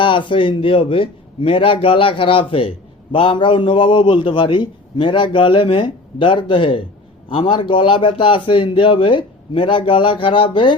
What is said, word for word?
আছে হিন্দি হবে মেরা গলা খারাপ হে, বা আমরা অন্যভাবেও বলতে পারি মেরা গলে মে দর্দ হে। আমার গলা ব্যথা আছে হিন্দি হবে মেরা গলা খারাপ হে।